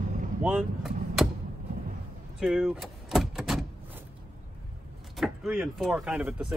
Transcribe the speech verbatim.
One, two, three, and four kind of at the same